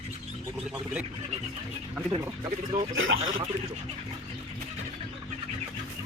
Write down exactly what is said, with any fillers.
Ano dito?